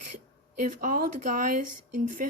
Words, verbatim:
if all the guys in fifth